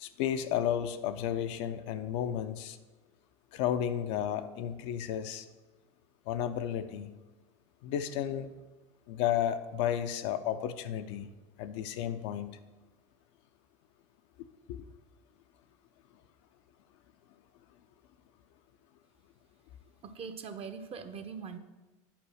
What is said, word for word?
Space allows observation and movements. Crowding uh, increases vulnerability. Distance ga- buys uh, opportunity at the same point. Okay, it's a very, f- very one.